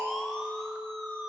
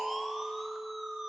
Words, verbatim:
(no speech)